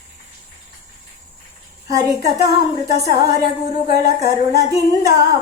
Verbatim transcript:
ಹರಿಕಥಾಮೃತ ಸಾರ ಗುರುಗಳ ಕರುಣದಿಂದ